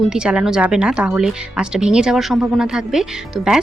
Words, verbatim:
খুন্তি চালানো যাবে না, তাহলে মাছটা ভেঙে যাওয়ার সম্ভাবনা থাকবে। তো ব্যাস